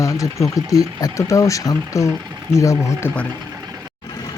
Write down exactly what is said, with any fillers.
যে প্রকৃতি এতটাও শান্ত নীরব হতে পারে।